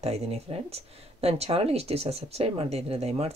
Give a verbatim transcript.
ಇದ್ದೀನಿ ಫ್ರೆಂಡ್ಸ್. ನನ್ನ ಚಾನಲ್ಗೆ ಇಷ್ಟು ದಿವಸ ಸಬ್ಸ್ಕ್ರೈಬ್ ಮಾಡದೇ ಇದ್ದರೆ ದಯಮಾಡಿ